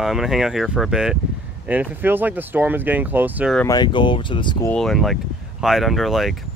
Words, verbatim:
I'm gonna hang out here for a bit, and if it feels like the storm is getting closer, I might go over to the school and like hide under like